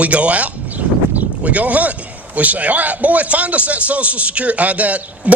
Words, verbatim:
We go out, we go hunting. We say, all right, boy, find us that social security, uh, that